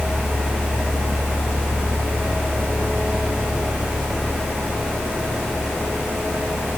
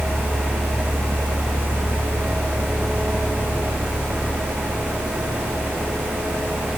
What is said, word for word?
(no speech)